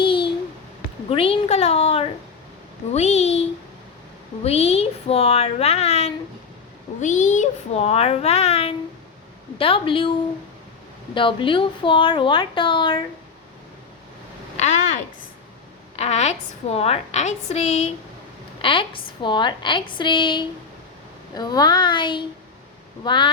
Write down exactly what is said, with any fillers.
green color. V, V for van. V for van. W, W for water. X, X for X-ray. X for X-ray. Y, Y